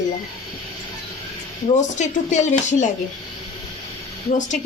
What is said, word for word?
রোস্টে একটু তেল বেশি লাগে রোস্টে